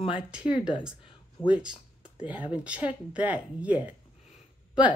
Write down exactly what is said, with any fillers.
my tear ducts, which they haven't checked that yet. But